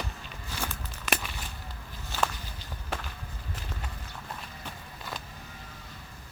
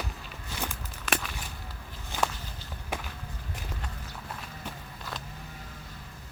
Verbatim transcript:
(no speech)